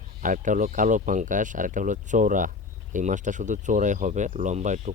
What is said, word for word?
আরেকটা হলো কালো পাঙ্কাশ, আরেকটা হলো চওড়া। এই মাছটা শুধু চওড়াই হবে, লম্বা একটু